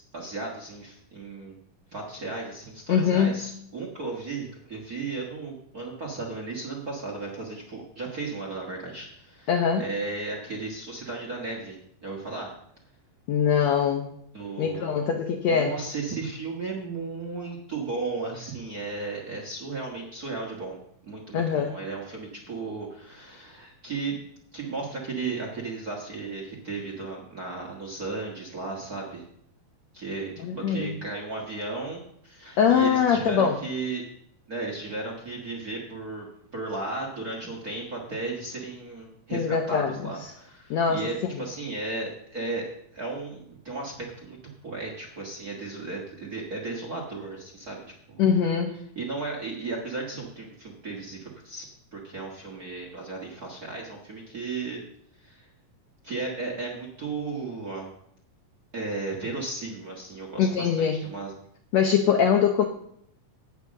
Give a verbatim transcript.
baseados em, em fatos reais, assim, histórias uhum. reais. Um que eu vi, eu vi ano, ano passado, no início do ano passado, vai fazer, tipo, já fez um ano, na verdade. Uhum. É aquele Sociedade da Neve, já ouviu falar? Não, do... me conta do que que é. Nossa, esse filme é muito bom, assim, é, é surrealmente, surreal de bom, muito, muito uhum. bom. Ele é um filme, tipo, que, que mostra aquele, aquele desastre que teve do, na, nos Andes lá, sabe? Que, tipo, uhum. que caiu um avião ah, e eles tiveram, tá bom. que, né, eles tiveram que viver por, por lá durante um tempo até eles serem resgatados lá. Nossa, e é, sim. tipo assim, é, é, é um, tem um aspecto muito poético, assim, é, des, é, é desolador, assim, sabe? Tipo, uhum. e, não é, e, e apesar de ser um filme previsível, porque é um filme baseado em fatos reais, é um filme que, que é, é, é muito é, verossímil, assim, eu gosto Entendi. bastante. Uma... Mas, tipo, é um documento